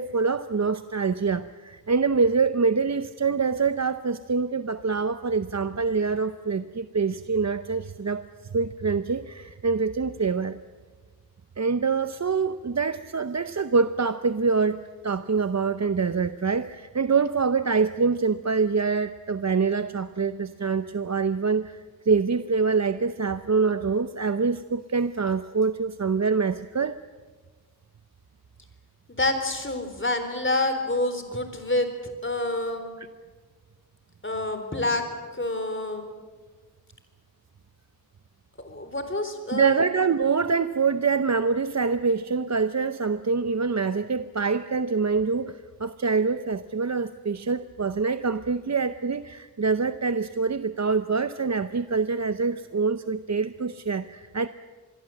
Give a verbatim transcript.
full of nostalgia. And the Middle Middle Eastern dessert are distinctive. Baklava, for example, layer of flaky pastry, nuts and syrup, sweet, crunchy, and rich in flavor. And uh, so that's a, that's a good topic we are talking about in desert, right? And don't forget ice cream, simple yet vanilla, chocolate, pistachio, or even crazy flavor like a saffron or rose. Every scoop can transport you somewhere magical. That's true. Vanilla goes good with uh, uh, black. Uh, what was uh, Desert are more than food; they are memory, celebration, culture, and something even magic. A bite can remind you of childhood festival or a special person. I completely agree. Desert tell story without words, and every culture has its own sweet tale to share. I